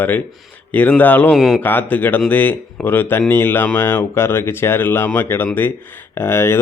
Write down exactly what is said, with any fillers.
இருந்தாலும் காற்று கிடந்து ஒரு தண்ணி இல்லாமல் உட்கார்றதுக்கு சேர் இல்லாமல் கிடந்து ஏதோ